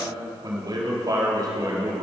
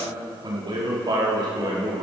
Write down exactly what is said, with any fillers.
when the wave of fire was going over